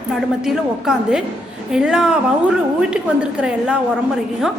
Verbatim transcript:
நடுமத்தியில் உட்காந்து எல்லா ஊர் வீட்டுக்கு வந்திருக்கிற எல்லா உறமுறையும்